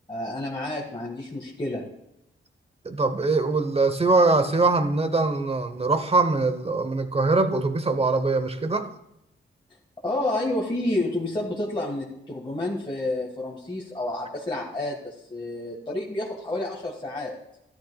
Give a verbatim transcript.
آه، انا معاك، ما عنديش مشكله. طب ايه، والسيوة سيوة هنقدر ن- نروحها من ال... من القاهرة بأتوبيس أو عربية مش كده؟ اه ايوه، في اتوبيسات بتطلع من الترجمان في في رمسيس او عباس العقاد، بس آه، الطريق بياخد حوالي عشر ساعات.